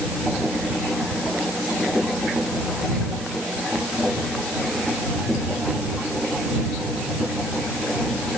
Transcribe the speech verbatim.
(no speech)